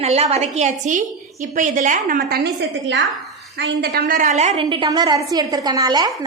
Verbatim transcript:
நல்லா வதக்கியாச்சு. இப்போ இதில் நம்ம தண்ணி சேர்த்துக்கலாம். நான் இந்த டம்ளரால் ரெண்டு டம்ளர் அரிசி எடுத்துருக்கனால